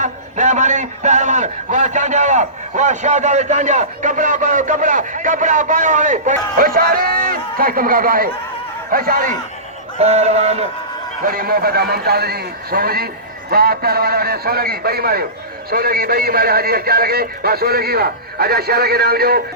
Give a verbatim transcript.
મહેરબાની મહેરબાન વા ચાંદ્યા વા શાહજાદે ચાંદ્યા કપડા પાયો કપડા કપડા પાયો અને હોશારી સખત મુકાબલા है હોશારી પહેલવાન बड़ी मोहब्बत मुमताज जी सोह जी वाह पहलवान वाले सोलगी बई मारियो सोलगी बई मारे हाजी क्या लगे वहाँ सोलगी वाह आजा शाह के नाम जो